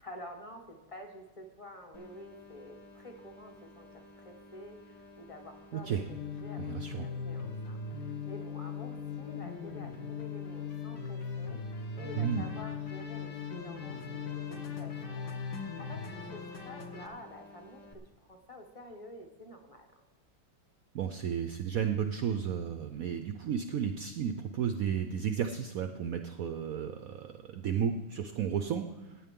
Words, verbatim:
Alors non, c'est pas juste toi. Oui, oui, c'est très courant de se sentir stressé ou d'avoir peur Ok, de bouger après une rassurant. séance. Mais bon, un bon psy va t'aider à trouver les mots sans pression et il va Hmm. savoir gérer les silences et les situations. En fait, tout ce stress-là, bah, ça montre que tu prends ça au sérieux et c'est normal. Bon, c'est c'est déjà une bonne chose, euh, mais du coup, est-ce que les psys ils proposent des, des exercices voilà, pour mettre euh, des mots sur ce qu'on ressent?